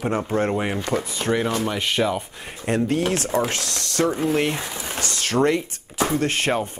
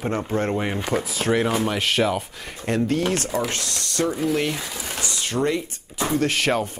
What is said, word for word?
open up right away and put straight on my shelf. And these are certainly straight to the shelf